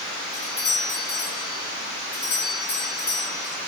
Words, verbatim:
(no speech)